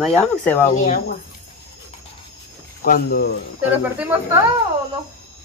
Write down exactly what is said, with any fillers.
Ya no se va uno. Cuando... ¿Te repartimos todo o no?